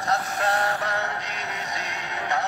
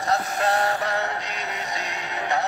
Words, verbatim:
Asa